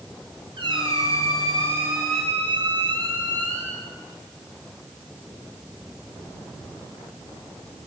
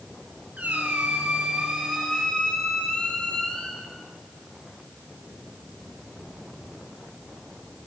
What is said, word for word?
(no speech)